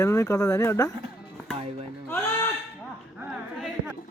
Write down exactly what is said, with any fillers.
কথা জানি ওটা